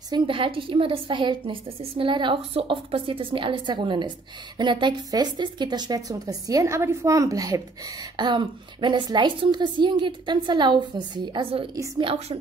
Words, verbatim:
Deswegen behalte ich immer das Verhältnis. Das ist mir leider auch so oft passiert, dass mir alles zerrunnen ist. Wenn der Teig fest ist, geht das schwer zum Dressieren, aber die Form bleibt. Ähm, wenn es leicht zum Dressieren geht, dann zerlaufen sie. Also ist mir auch schon